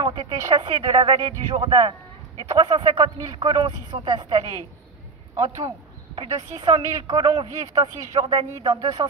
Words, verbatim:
ont été chassés de la vallée du Jourdain et trois cent cinquante mille colons s'y sont installés. En tout, plus de six cent mille colons vivent en Cisjordanie dans deux cent